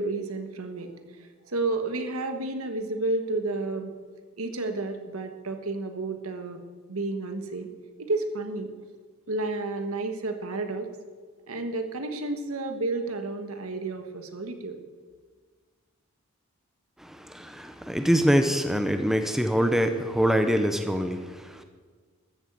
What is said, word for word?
reason from it. So we have been uh, visible to the each other, but talking about uh, being unseen. It is funny, li- nice uh, paradox, and uh, connections uh, built around the idea of uh, solitude. It is nice and it makes the whole day, whole idea less lonely.